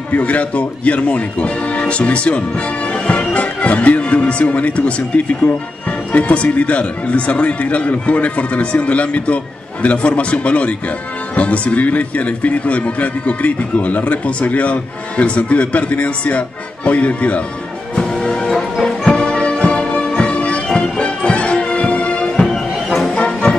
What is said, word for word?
limpio, grato y armónico. Su misión, también de un liceo humanístico-científico, es posibilitar el desarrollo integral de los jóvenes fortaleciendo el ámbito de la formación valórica, donde se privilegia el espíritu democrático crítico, la responsabilidad, el sentido de pertinencia o identidad.